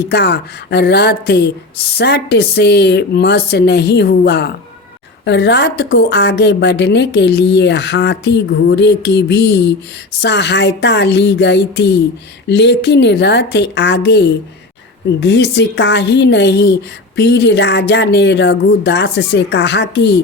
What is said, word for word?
का रथ सट से मस नहीं हुआ। रथ को आगे बढ़ने के लिए हाथी घोड़े की भी सहायता ली गई थी, लेकिन रथ आगे घिसका ही नहीं। फिर राजा ने रघुदास से कहा कि